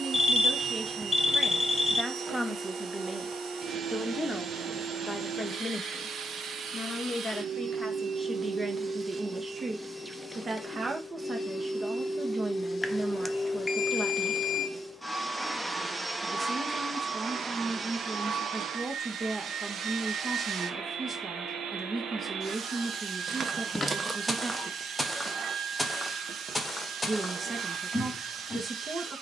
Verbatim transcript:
Negotiation with France, vast promises had been made, though in general, by the French ministry. Not only that a free passage should be granted to the English troops, but that powerful succors should also join them in their march towards the Palatinate. At the same time, strong family influence was brought to bear from Henry Casimir of Friesland, and a reconciliation between the two stepmothers was effected. William the Second had not the support of